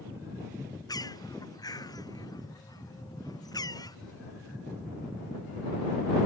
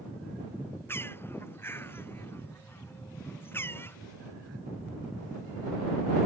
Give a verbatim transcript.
(no speech)